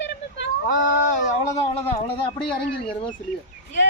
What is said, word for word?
அவ்வளோதான் அவ்வளோதான் அவ்வளோதான் அப்படியே இறங்கிருங்க ரிவர்ஸ்லயே.